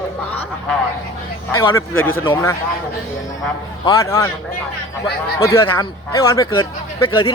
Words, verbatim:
ไอ้ออนไปเกิดอยู่สนมนะออนออนเมื่อเธอถามไอ้ออนไปเกิดไปเกิดที่